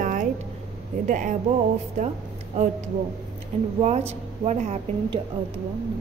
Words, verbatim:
light the above of the earthworm and watch what happened to earthworm.